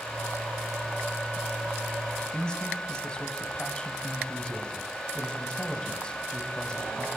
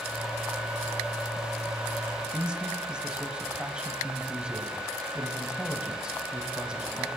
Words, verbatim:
Instinct is the source of passion and enthusiasm. It is intelligence which causes